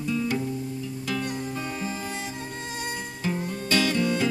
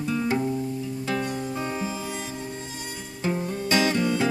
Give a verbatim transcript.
(no speech)